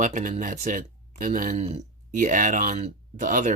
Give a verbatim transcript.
weapon and that's it. And then you add on the other